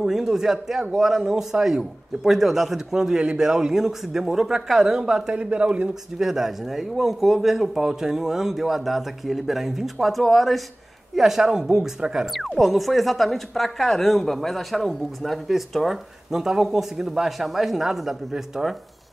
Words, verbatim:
o Windows e até agora não saiu. Depois deu data de quando ia liberar o Linux, demorou pra caramba até liberar o Linux de verdade, né? E o OneCover, o Pau vinte e um, deu a data que ia liberar em vinte e quatro horas e acharam bugs pra caramba. Bom, não foi exatamente pra caramba, mas acharam bugs na App Store, não estavam conseguindo baixar mais nada da App Store.